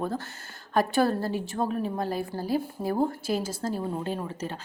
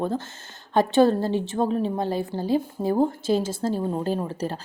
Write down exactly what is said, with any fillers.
ಹಚ್ಚೋದ್ರಿಂದ ನಿಜವಾಗ್ಲೂ ನಿಮ್ಮ ಲೈಫ್ನಲ್ಲಿ ನೀವು ಚೇಂಜಸ್ನ ನೀವು ನೋಡೇ ನೋಡ್ತೀರಾ.